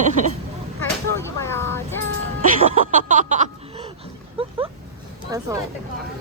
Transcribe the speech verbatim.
발톱 입어요. 짠. 그래서